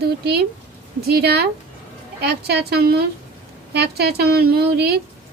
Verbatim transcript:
দুটি জিরা, এক চা চামচ এক চা চামচ মৌরি,